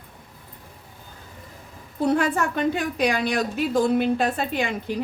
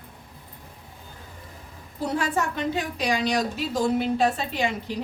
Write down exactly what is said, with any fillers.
पुन्हा झाकण ठेवते आणि अगदी दोन मिनिटासाठी आणखीन